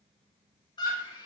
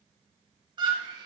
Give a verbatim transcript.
(no speech)